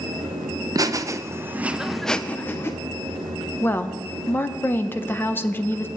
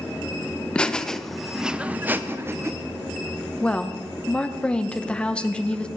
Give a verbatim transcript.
Well, Mark Vrain took the house in Geneva.